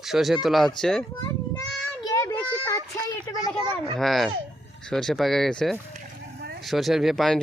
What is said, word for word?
সরষে তোলা হচ্ছে। হ্যাঁ সরষে পাকে গেছে, সরষের ভিতরে পানি